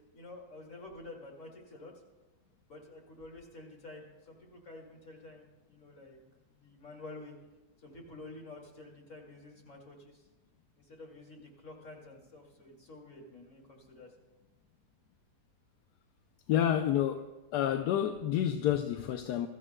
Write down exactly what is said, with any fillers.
You know, I was never good at mathematics a lot, but I could always tell the time. Some people can't even tell time, you know, like the manual way. Some people only know how to tell the time using smartwatches instead of using the clock hands and stuff. So it's so weird, man, when it comes to that. Yeah, you know, uh, though this is just the first time